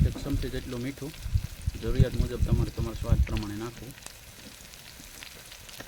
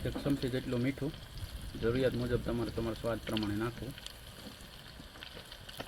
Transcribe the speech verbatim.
એક ચમચી જેટલું મીઠું જરૂરિયાત મુજબ તમારે તમારા સ્વાદ પ્રમાણે નાખવું.